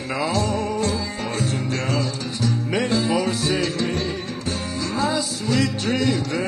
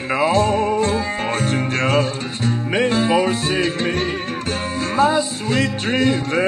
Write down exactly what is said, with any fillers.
No, fortune just may forsake me, my sweet dreams.